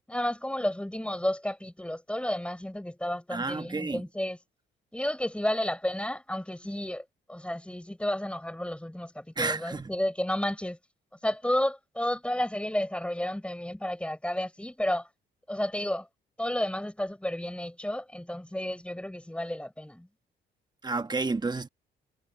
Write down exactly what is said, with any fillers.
Nada más como los últimos dos capítulos, todo lo demás siento que está bastante Ah, ok. bien, entonces yo digo que sí vale la pena, aunque sí, o sea, sí, sí te vas a enojar por los últimos capítulos, vas a decir de que no manches, o sea, todo, todo, toda la serie la desarrollaron también para que acabe así, pero, o sea, te digo, todo lo demás está súper bien hecho, entonces yo creo que sí vale la pena. Ah, ok, entonces